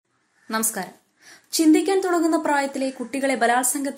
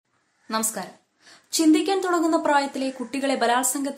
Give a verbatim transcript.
നമസ്കാരം. ചിന്തിക്കാൻ തുടങ്ങുന്ന പ്രായത്തിലെ കുട്ടികളെ ബലാത്സംഗ